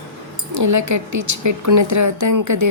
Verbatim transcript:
ఇలా కట్టించి పెట్టుకున్న తర్వాత ఇంకా